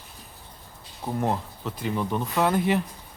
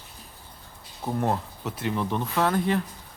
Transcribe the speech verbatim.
Кому потрібно донфенги,